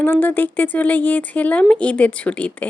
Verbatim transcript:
আনন্দ দেখতে চলে গিয়েছিলাম ঈদের ছুটিতে।